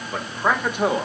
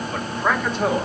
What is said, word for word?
But Krakatoa